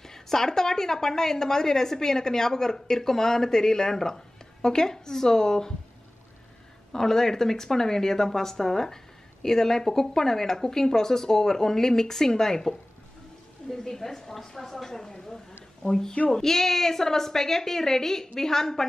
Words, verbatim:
So அடுத்த வாட்டி நான் பண்ண இந்த மாதிரி ரெசிபி எனக்கு ஞாபகம் இருக்குமான்னு தெரியலன்றான். ஓகே, ஸோ அவ்வளோதான், எடுத்து மிக்ஸ் பண்ண வேண்டியதான் பாஸ்தாவை. இதெல்லாம் இப்போ குக் பண்ண வேண்டாம், cooking process over, only mixing தான் இப்போ. ஐயோ, ஏ ஸோ நம்ம ஸ்பெகட்டி ரெடி. விஹான் பண்ணி